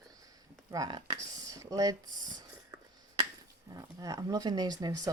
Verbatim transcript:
Right, lids. I'm loving these new